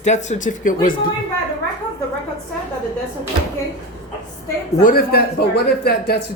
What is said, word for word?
Death certificate was... We're going by the record. The record said that the death certificate states... What if that, but what if that death certificate